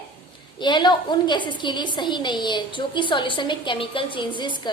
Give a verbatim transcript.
यह लॉ उन गैसेस के लिए सही नहीं है जो कि सॉल्यूशन में केमिकल चेंजेस कर